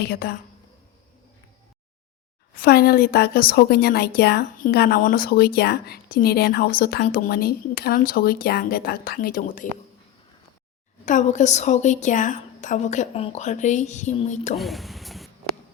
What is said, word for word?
Kata. Finally, taka soganya naikya, gana wano sogikya, tini ren house thang tongmani, ganan sogikya, ga tak thangi jongutayo. Tabuke sogikya, tabuke ongkori himui tongo.